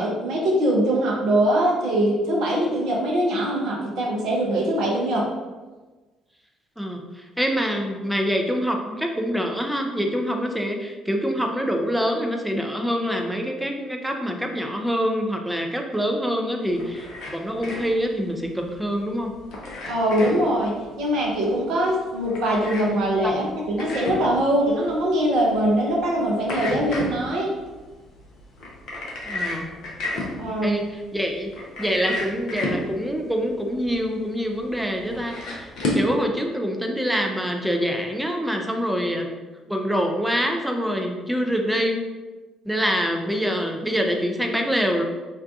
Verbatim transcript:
Mấy cái trường trung học đồ á, thì thứ Bảy với Chủ nhật mấy đứa nhỏ hông học thì ta cũng sẽ được nghỉ thứ Bảy, Chủ nhật. Ờ, ê mà mà về trung học chắc cũng đỡ ha. Về trung học nó sẽ kiểu trung học nó đủ lớn thì nó sẽ đỡ hơn là mấy cái các cái cấp mà cấp nhỏ hơn hoặc là cấp lớn hơn á thì bọn nó ôn thi á thì mình sẽ cực hơn đúng không? Ờ đúng rồi, nhưng mà kiểu cũng có một vài trường hợp ngoại lệ, tụi nó sẽ rất là hư, tụi nó không có nghe lời mình, đến lúc đó là mình phải nhờ giáo viên nói. À. Ờ. Ê, vậy vậy là cũng vậy là cũng cũng cũng nhiều cũng nhiều vấn đề chứ ta. Kiểu hồi trước tôi cũng tính đi làm mà trợ giảng á mà xong rồi bận rộn quá xong rồi chưa được đi nên là bây giờ bây giờ đã chuyển sang bán lều rồi.